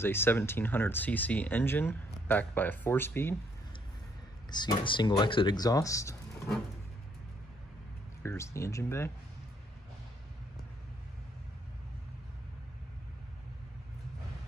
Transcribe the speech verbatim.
A seventeen hundred c c engine backed by a four-speed. See the single exit exhaust. Here's the engine bay.